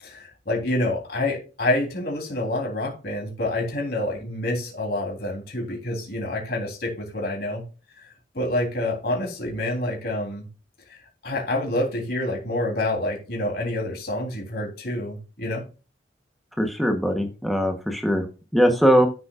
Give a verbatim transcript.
Like, you know, I I tend to listen to a lot of rock bands, but I tend to, like, miss a lot of them too because, you know, I kinda stick with what I know. But, like, uh, honestly, man, like, um, I I would love to hear, like, more about, like, you know, any other songs you've heard too, you know? For sure, buddy. Uh, for sure. Yeah, so